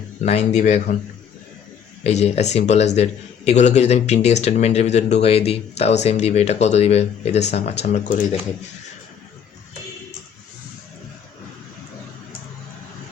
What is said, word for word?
Nine দিবে এখন, এই যে অ্যাজ সিম্পল অ্যাজ দ্যাট। এগুলোকে যদি আমি প্রিন্টিং স্টেটমেন্টের ভিতরে ঢুকাইয়ে দিই তাও সেম দিবে। এটা কত দিবে এদের সাম? আচ্ছা আমরা করেই দেখাই।